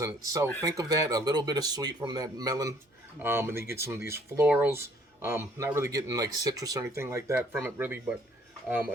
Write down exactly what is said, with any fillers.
And so think of that, a little bit of sweet from that melon, um, and then you get some of these florals. Um, not really getting like citrus or anything like that from it really, but um,